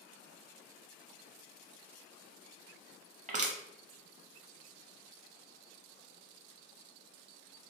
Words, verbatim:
(no speech)